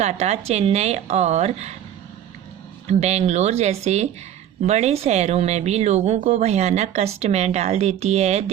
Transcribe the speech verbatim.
कोलकाता, चेन्नई और बेंगलोर जैसे बड़े शहरों में भी लोगों को भयानक कष्ट में डाल देती है।